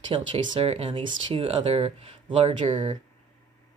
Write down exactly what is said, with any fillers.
tail chaser and these two other larger